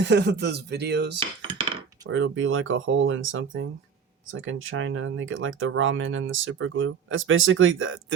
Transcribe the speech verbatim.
those videos where it'll be like a hole in something. It's like in China and they get like the ramen and the super glue. That's basically the